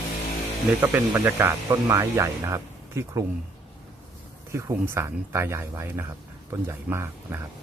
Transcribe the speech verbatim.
นี่ก็เป็นบรรยากาศต้นไม้ใหญ่นะครับที่คลุมที่คลุมศาลตายายไว้นะครับต้นใหญ่มากนะครับ